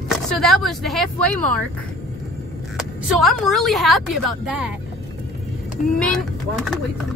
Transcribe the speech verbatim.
So that was the halfway mark. So I'm really happy about that. Min Why don't you wait till